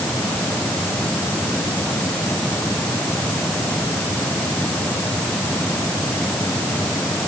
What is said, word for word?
(no speech)